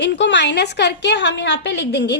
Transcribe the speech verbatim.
इनको माइनस करके हम यहाँ पे लिख देंगे,